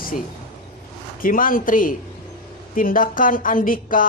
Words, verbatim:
Si Kimantri, tindakan Andika